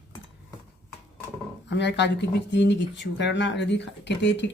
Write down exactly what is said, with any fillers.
আমি আর কাজু কিশমিশ দিইনি কিচ্ছু, কেননা যদি খেতে ঠিক